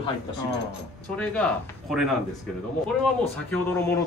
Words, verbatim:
入ったシート、それがこれなんですけれども、これはもう先ほどのもの